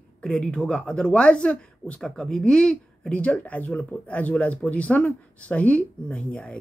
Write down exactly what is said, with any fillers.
Credit होगा, otherwise उसका कभी भी result as well as well as position सही नहीं आएगा।